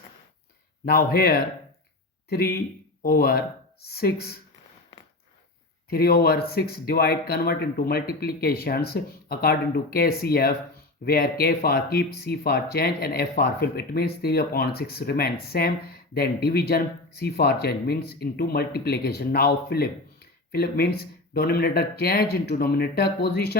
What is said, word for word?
Now here three over six. three over six divide convert into multiplications according to K C F, where K for keep, C for change and F for flip. It means three upon six remains same. Then division, C for change means into multiplication. Now flip. Flip means denominator change into numerator position.